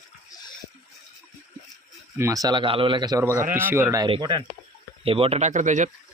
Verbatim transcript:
मसाला घालवला कशावर बघा, पिशीवर डायरेक्ट हे बोटं टाकर त्याच्यात